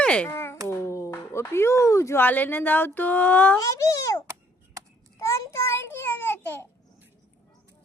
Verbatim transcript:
খাবে? ও ও পিউ জল এনে দাও তো।